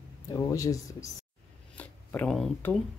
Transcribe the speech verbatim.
Ô, Jesus. Pronto.